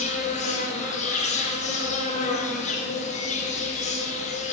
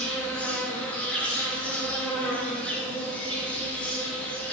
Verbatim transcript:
(no speech)